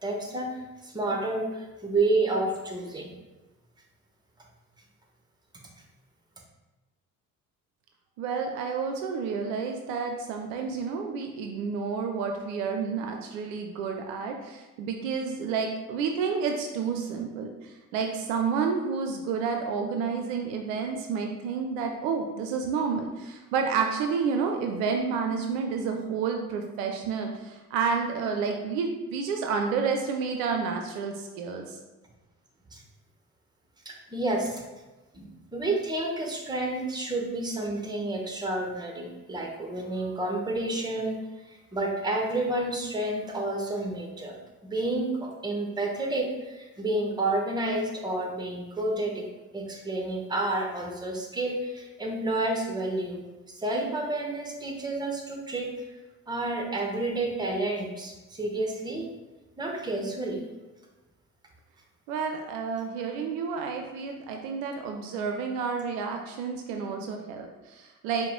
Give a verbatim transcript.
That's a smarter way of choosing. Well, I also realize that sometimes, you know, we ignore what we are naturally good at because, like, we think it's too simple. Like, someone who's good at organizing events might think that, oh, this is normal. But actually, you know, event management is a whole professional, and uh, like, we, we just underestimate our natural skills. Yes, we think strength should be something extraordinary, like winning competition, but everyone's strength also matter. Being empathetic, being organized, or being good at e- explaining are also skill employers value. Self-awareness teaches us to treat our everyday talents seriously, not casually. Well, uh, hearing you, I feel I think that observing our reactions can also help. Like